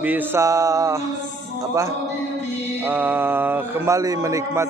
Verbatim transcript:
bisa apa uh, kembali menikmati